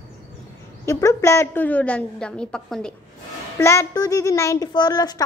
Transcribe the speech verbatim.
ఇప్పుడు player two చూద్దాం. ఈ పక్క ఉంది ప్లేయర్ టూది. ఇది నైంటీ ఫోర్లో స్టాక్